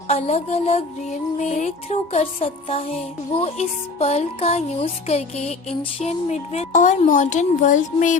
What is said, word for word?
अलग अलग रियम में ब्रेक थ्रू कर सकता है। वो इस पर्ल का यूज करके एंशिएंट मिडवे और मॉडर्न वर्ल्ड में